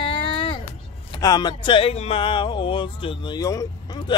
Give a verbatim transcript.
I'ma take my horse to the